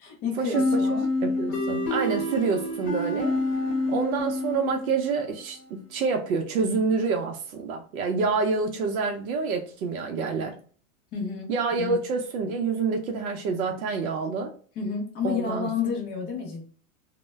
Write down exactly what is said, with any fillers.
İlk Başa başa yapıyorsun. Aynen, sürüyorsun böyle. Ondan sonra makyajı şey yapıyor, çözünürüyor aslında. Ya yağ yağı çözer diyor ya kimyagerler. Hı hı. Yağ yağı çözsün diye yüzündeki de her şey zaten yağlı. Hı hı. Ama Ondan yağlandırmıyor değil mi cilt?